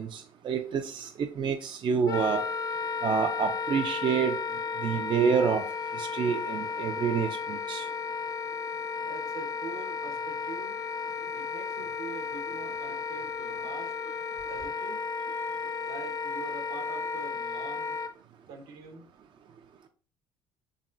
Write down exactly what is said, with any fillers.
It is it makes you uh, uh, appreciate the layer of history in everyday speech. That's a cool perspective. It makes you feel a bit more connected to the past, doesn't it? Like you are a part of a long continuum.